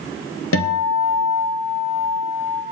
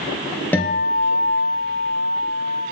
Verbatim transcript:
(no speech)